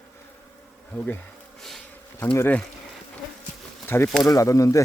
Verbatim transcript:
여기 작년에 자리벌을 놔뒀는데